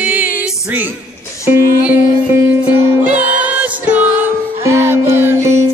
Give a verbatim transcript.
Three.